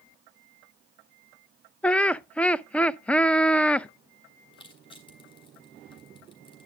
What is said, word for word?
(no speech)